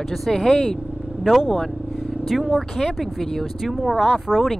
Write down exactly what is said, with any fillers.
Just say, hey, no one, do more camping videos, do more off-roading